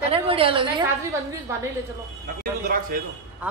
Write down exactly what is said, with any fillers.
अरे बढ़िया लग रही है। साथ भी बन गई, बने ले चलो। नकली रुद्राक्ष है तो